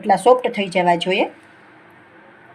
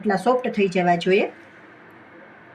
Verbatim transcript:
એટલા સોફ્ટ થઈ જવા જોઈએ।